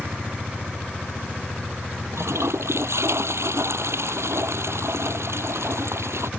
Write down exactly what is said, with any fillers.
(no speech)